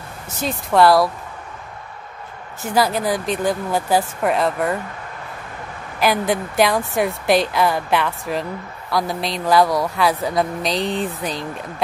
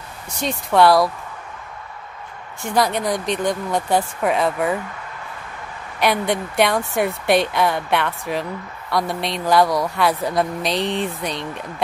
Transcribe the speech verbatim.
she's twelve. She's not going to be living with us forever. And the downstairs ba uh, bathroom on the main level has an amazing